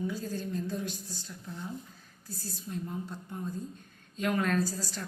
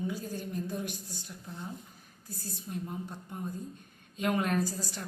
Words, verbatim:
உங்களுக்கு தெரியும் எந்த ஒரு விஷயத்தை ஸ்டார்ட் பண்ணாலும் this is my mom Padmavathi இவங்களை நினச்சதை ஸ்டார்ட்